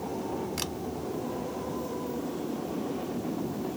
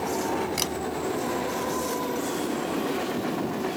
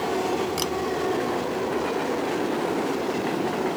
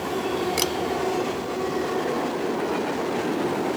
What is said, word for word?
(no speech)